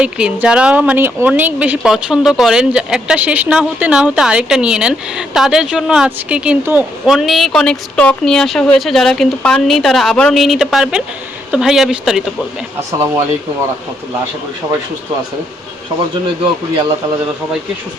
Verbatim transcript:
Cream যারা মানে অনেক বেশি পছন্দ করেন, একটা শেষ না হতে না হতে আরেকটা নিয়ে নেন, তাদের জন্য আজকে কিন্তু অনেক অনেক স্টক নিয়ে আসা হয়েছে। যারা কিন্তু পাননি তারা আবারও নিয়ে নিতে পারবেন। তো ভাইয়া বিস্তারিত বলবে। আসসালামু আলাইকুম ওয়া রাহমাতুল্লাহ। আশা করি সবাই সুস্থ আছেন। সবার জন্য দোয়া করি আল্লাহ তাআলা যেন সবাইকে সুস্থ